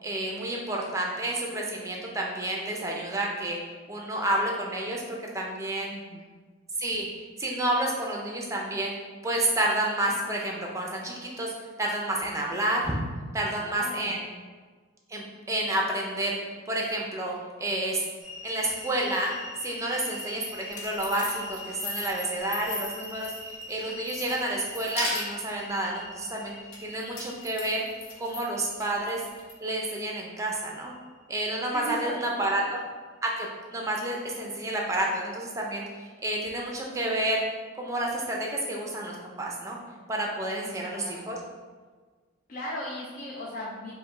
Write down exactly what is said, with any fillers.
eh, muy importante en su crecimiento también les ayuda a que uno hable con ellos, porque también sí, si no hablas con los niños también, pues tardan más, por ejemplo, cuando están chiquitos, tardan más en hablar, tardan más en en en aprender, por ejemplo, es en la escuela, si no les enseñas, por ejemplo, lo básico que son el abecedario, los números, eh, los niños llegan a la escuela y no saben nada, ¿no? Entonces también tiene mucho que ver cómo los padres le enseñan en casa, ¿no? Eh, no nomás darle un aparato a que nomás le- les enseñe el aparato, ¿no? Entonces también eh, tiene mucho que ver como las estrategias que usan los papás, ¿no? Para poder enseñar a los hijos. Claro, y es que, o sea, vi